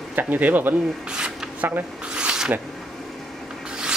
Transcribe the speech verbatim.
chặt như thế mà vẫn sắc đấy này.